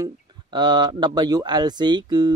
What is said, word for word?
W L C គឺ